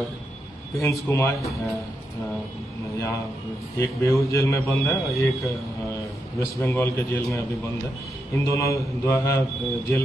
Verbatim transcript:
Prince Kumar यहाँ एक Beur jail में बंद है और एक वेस्ट बंगाल के जेल में अभी बंद है। इन दोनों द्वारा जेल